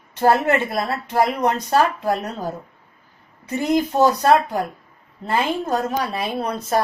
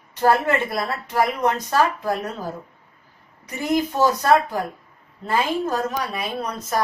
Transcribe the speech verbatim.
twelve எடுக்கலாம்னா twelve ones are twelve ன்னு வரும். three fours are twelve. nine வருமா? nine ones are